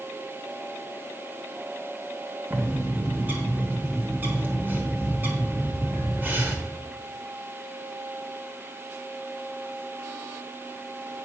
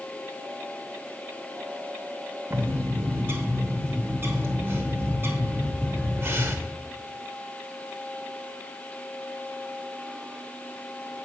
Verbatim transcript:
(no speech)